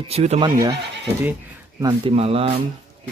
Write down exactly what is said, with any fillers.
tujuh teman ya. Jadi nanti malam